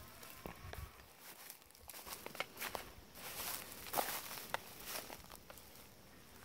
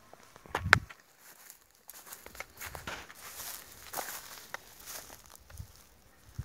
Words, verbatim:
(no speech)